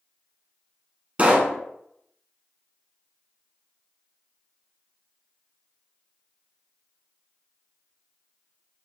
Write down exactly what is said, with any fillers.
(no speech)